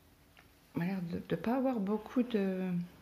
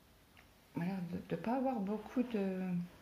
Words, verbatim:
m'a l'air de ne pas avoir beaucoup de...